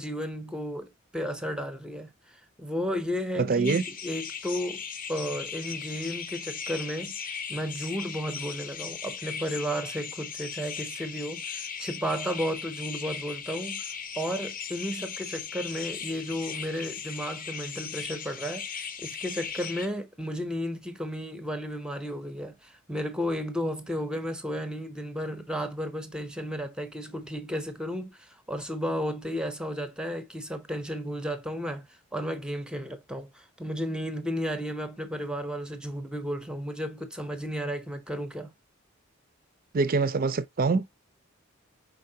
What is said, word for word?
जीवन को पे असर डाल रही है, वो ये है कि बताइए? एक तो अ, इन गेम के चक्कर में मैं झूठ बहुत बोलने लगा हूँ, अपने परिवार से, खुद से, चाहे किससे भी हो। छिपाता बहुत हूँ, झूठ बहुत बोलता हूँ और इन्हीं सब के चक्कर में ये जो मेरे दिमाग पे मेंटल प्रेशर पड़ रहा है, इसके चक्कर में मुझे नींद की कमी वाली बीमारी हो गई है। मेरे को एक दो हफ्ते हो गए मैं सोया नहीं, दिन भर, रात भर बस टेंशन में रहता है कि इसको ठीक कैसे करूँ और सुबह होते ही ऐसा हो जाता है कि सब टेंशन भूल जाता हूँ मैं और मैं गेम खेलने लगता हूँ। तो मुझे नींद भी नहीं आ रही है, मैं अपने परिवार वालों से झूठ भी बोल रहा हूँ। मुझे अब कुछ समझ ही नहीं आ रहा है कि मैं करूँ क्या? देखिए, मैं समझ सकता हूँ।